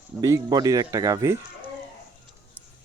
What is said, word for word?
Big বডির একটা গাভী।